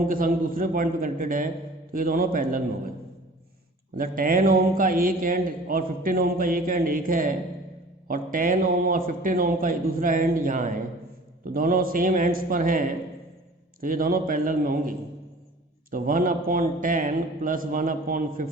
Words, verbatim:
के संग दूसरे पॉइंट पे कनेक्टेड है तो ये दोनों पैरेलल में हो गए। मतलब टेन ओम का एक एंड और फिफ्टीन ओम का एक एंड एक है और टेन ओम और फिफ्टीन ओम का दूसरा एंड यहाँ है, तो दोनों सेम एंड्स पर हैं तो ये दोनों पैरेलल में होंगी। तो one upon ten plus one upon fifteen